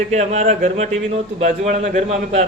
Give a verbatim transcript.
કે અમારા ઘરમાં ટીવી નહોતું, બાજુવાળાના ઘરમાં અમે